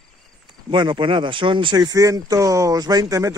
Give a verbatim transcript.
Bueno, pues nada, son seiscientos veinte metros.